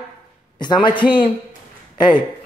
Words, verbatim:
It's not my team. Hey.